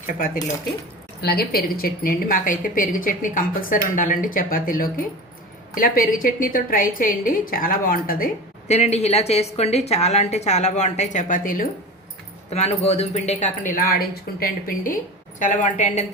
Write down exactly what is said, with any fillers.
చపాతీలోకి. అలాగే పెరుగు చట్నీ అండి, మాకైతే పెరుగు చట్నీ కంపల్సరీ ఉండాలండి చపాతీలోకి. ఇలా పెరుగు చట్నీతో ట్రై చేయండి, చాలా బాగుంటుంది. తినండి, ఇలా చేసుకోండి, చాలా అంటే చాలా బాగుంటాయి చపాతీలు. మనం గోధుమ పిండే కాకుండా ఇలా ఆడించుకుంటే అండి పిండి చాలా బాగుంటాయండి.